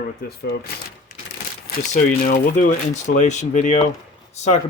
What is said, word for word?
with this, folks. Just so you know, we'll do an installation video. Let's talk about